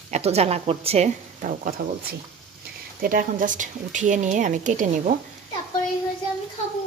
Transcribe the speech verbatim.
এত জ্বালা করছে তাও কথা বলছি। তো এটা এখন জাস্ট উঠিয়ে নিয়ে আমি কেটে নিব, তারপরে হচ্ছে আমি খাবো।